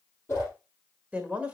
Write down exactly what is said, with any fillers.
Then one of